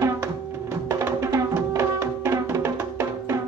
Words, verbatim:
(no speech)